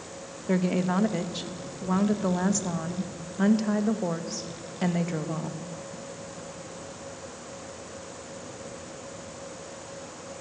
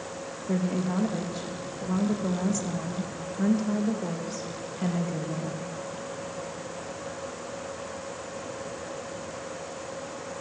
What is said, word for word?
Sergei Ivanovich wound up the last line, untied the horse, and they drove off.